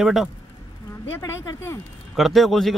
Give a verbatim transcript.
बेटा भैया पढ़ाई करते हैं करते हो कौन सी